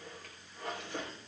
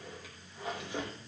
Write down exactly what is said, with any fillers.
(no speech)